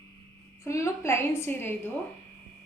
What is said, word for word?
Full plain ಸೀರೆ ಇದು.